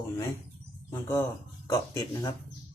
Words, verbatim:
เห็นไหมมันก็เกาะติดนะครับ